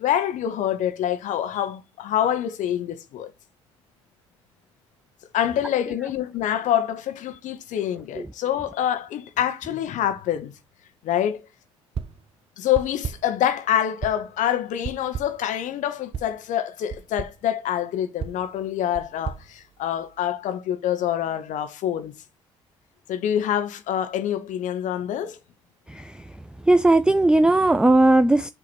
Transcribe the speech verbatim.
Where did you heard it? Like how how how are you saying these words? So until like you know you snap out of it, you keep saying it. So uh, it actually happens, right? So we s- uh, that al- uh, our brain also kind of it's such a, such that algorithm, not only our uh, uh, our computers or our uh, phones. So do you have uh, any opinions on this? Yes, I think you know uh, this